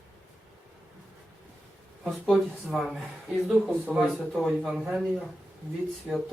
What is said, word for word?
Господь з вами і з Духом Слова Святого Євангелія від Святого